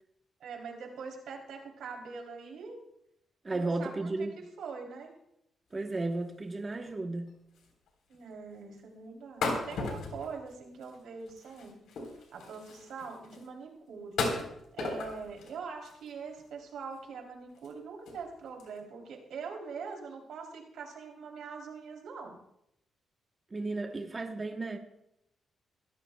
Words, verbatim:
É, mas depois peteca o cabelo aí e Aí não volta sabe no que que pedindo. foi, né? Pois é, volta pedindo ajuda. É, isso é verdade. Tem uma coisa assim que eu vejo sempre, a profissão de manicure. É, eu acho que esse pessoal que é manicure nunca teve problema, porque eu mesma não consigo ficar sem arrumar minhas unhas, não. Menina, e faz bem, né?